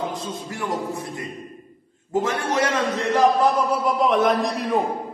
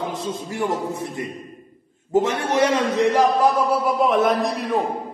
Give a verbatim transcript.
Sous bino bakufite. Bomani moya na nzela papa papa papa landi bino.